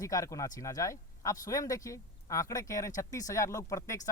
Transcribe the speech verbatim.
अधिकार को ना छीना जाए। आप स्वयं देखिए, आंकड़े कह रहे हैं छत्तीस हजार लोग प्रत्येक